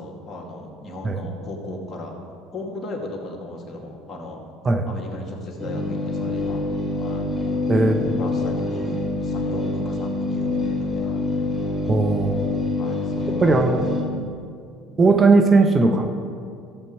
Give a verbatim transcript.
あの、日本はい。の高校から、高校大学はどこだと思いますけども、あの、はい。アメリカに直接大学行って、それで今、あの、えー、フランス大学にさん、よんかさんき留学でいるんで、はい。おーはい、そういうやっぱりあの、大谷選手の